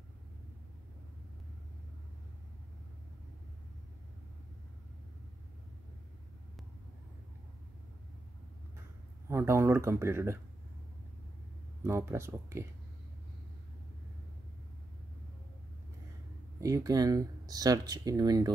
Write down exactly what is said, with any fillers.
Download completed. Now press OK. You can search in Windows.